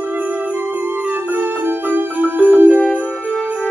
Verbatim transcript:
(no speech)